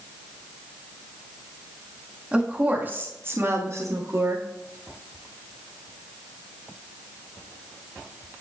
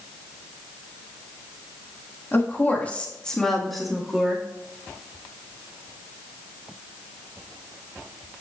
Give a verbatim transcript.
Of course, smiled Missus McClure.